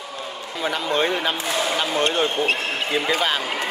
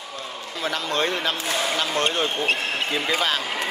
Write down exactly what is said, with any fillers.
Và năm mới rồi, năm năm mới rồi, kiếm cái vàng